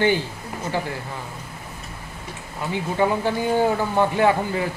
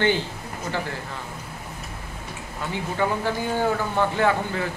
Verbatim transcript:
এই ওটাতে হ্যাঁ আমি গোটা লঙ্কা নিয়ে ওটা মাখলে এখন বেরোচ্ছে